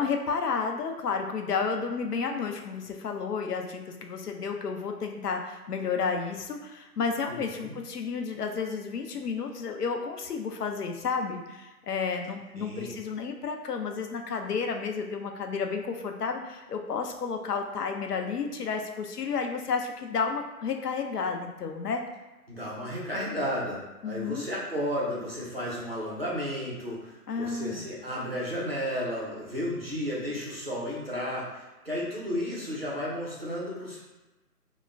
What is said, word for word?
Reparada, claro que o ideal é eu dormir bem à noite, como você falou, e as dicas que você deu, que eu vou tentar melhorar isso, mas realmente um cochilinho de às vezes vinte minutos eu, eu consigo fazer, sabe? É, não, não E preciso nem ir pra cama, às vezes na cadeira mesmo, eu tenho uma cadeira bem confortável, eu posso colocar o timer ali, tirar esse cochilo, e aí você acha que dá uma recarregada, então, né? dá uma recarregada. Aí você Uhum. acorda, você faz um alongamento, você Ah, se abre a janela, vê o dia, deixa o sol entrar, que aí tudo isso já vai mostrando